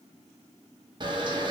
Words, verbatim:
(no speech)